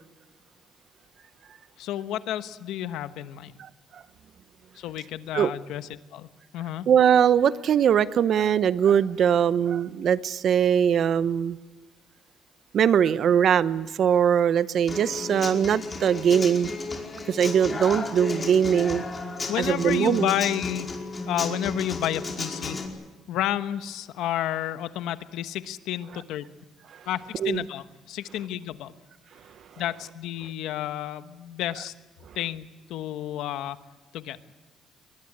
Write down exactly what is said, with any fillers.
So what else do you have in mind? So we could uh, So, address it all. Uh-huh. well, what can you recommend a good, um, let's say, um, memory or RAM for, let's say, just um, not uh, gaming, because I don't don't do gaming as of the Whenever you moment. buy uh, whenever you buy a P C, RAMs are automatically sixteen to thirty. Ah, sixteen above. sixteen gig above. That's the uh, best thing to uh, to get.